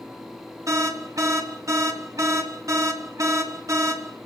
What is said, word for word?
(no speech)